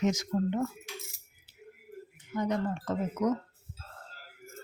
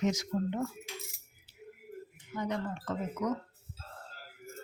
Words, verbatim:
ಪೇರಿಸ್ಕೊಂಡು ಅದೇ ಮಾಡ್ಕೋಬೇಕು.